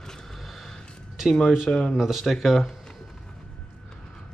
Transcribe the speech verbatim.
T-motor, another sticker.